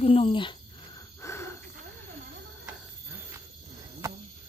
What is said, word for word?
gunungnya.